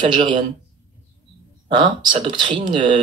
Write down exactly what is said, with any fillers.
algérienne. Hein, sa doctrine... Euh,